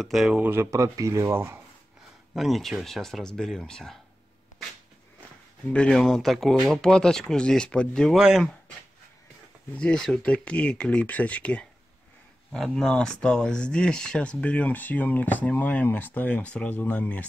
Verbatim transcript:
Это я его уже пропиливал. Ну ничего, сейчас разберемся. Берем вот такую лопаточку, здесь поддеваем. Здесь вот такие клипсочки. Одна осталась здесь. Сейчас берем съемник, снимаем и ставим сразу на место.